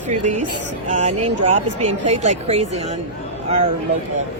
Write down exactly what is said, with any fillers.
Release, uh, Name Drop is being played like crazy on our local.